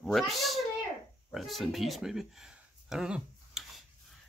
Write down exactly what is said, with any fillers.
Rest, rest in peace, maybe? I don't know.